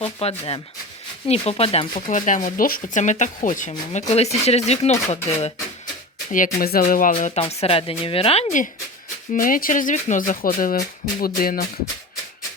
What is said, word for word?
попадемо. Ні, попадемо, покладемо дошку. Це ми так хочемо. Ми колись і через вікно ходили. Як ми заливали отам всередині в віранді, ми через вікно заходили в будинок.